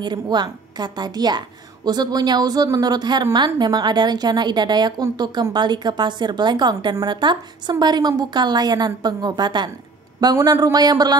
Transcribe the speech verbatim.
ngirim uang, kata dia. Usut punya usut, menurut Herman memang ada rencana Ida Dayak untuk kembali ke Pasir Belengkong dan menetap sembari membuka layanan pengobatan. Bangunan rumah yang berlantai